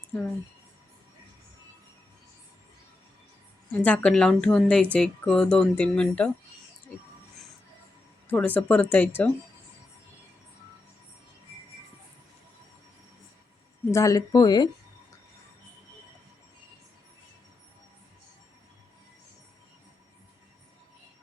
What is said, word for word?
हं. झाकण लावून ठेवून द्यायचं एक दोन तीन मिनटं. थोडंसं परतायचं. झालेत पोहे.